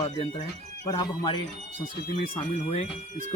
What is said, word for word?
वाद्य यंत्र है, पर आप हमारे संस्कृति में शामिल हुए, इसको